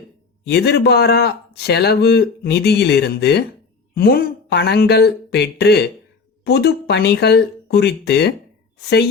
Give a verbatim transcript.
எதிர்பாரா செலவு நிதியிலிருந்து முன் பணங்கள் பெற்று புது பணிகள் குறித்து செய்ய